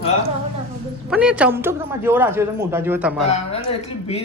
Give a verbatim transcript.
પણ એ ચમચો તમારા જેવો રાખ્યો છે મોટા જેવો તમારા એટલી ભીડ